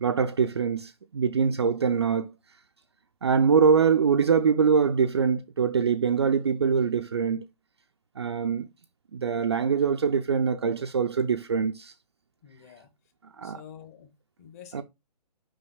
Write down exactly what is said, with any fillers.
lot of difference between south and north. And moreover, Odisha people were different totally, Bengali people were different. um, the language also different, the cultures also different. Yeah. uh, So uh, basic.